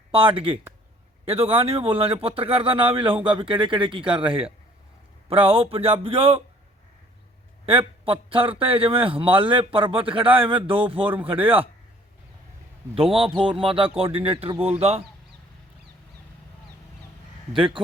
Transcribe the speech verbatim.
ਪਾਟ ਗਏ। ਇਹ ਤੋਂ ਗਾਂ ਨਹੀਂ ਮੈਂ ਬੋਲਣਾ, ਜੋ ਪੱਤਰਕਾਰ ਦਾ ਨਾਂ ਵੀ ਲਹੂੰਗਾ ਵੀ ਕਿਹੜੇ ਕਿਹੜੇ ਕੀ ਕਰ ਰਹੇ ਆ। ਭਰਾਓ ਪੰਜਾਬੀਓ, ਇਹ ਪੱਥਰ ਤੇ ਜਿਵੇਂ ਹਿਮਾਲੇ ਪਰਬਤ ਖੜਾ, ਐਵੇਂ ਦੋ ਫੋਰਮ ਖੜੇ ਆ। ਦੋਵਾਂ ਫੋਰਮਾਂ ਦਾ ਕੋਆਰਡੀਨੇਟਰ ਬੋਲਦਾ, ਦੇਖੋ